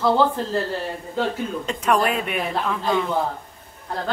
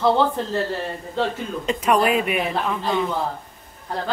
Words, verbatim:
خواص دول كله التوابل. ايوه